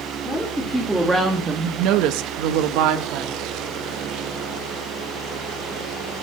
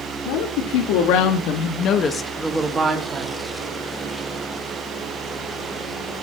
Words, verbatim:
One of the people around them noticed the little biped.